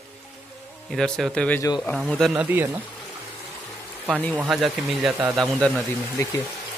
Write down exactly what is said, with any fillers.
इधर से होते हुए जो दामोदर नदी है ना, पानी वहाँ जाके मिल जाता है दामोदर नदी में। देखिए